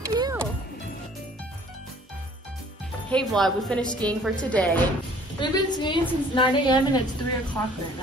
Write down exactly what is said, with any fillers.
Ew. Hey vlog, we finished skiing for today. We've been skiing since nine A M and it's three o'clock right now.